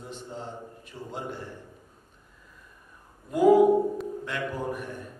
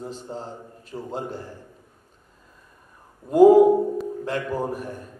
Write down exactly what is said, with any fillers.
Business का जो वर्ग है वो बैकबोन है।